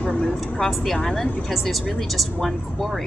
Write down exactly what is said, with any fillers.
removed across the island because there's really just one quarry.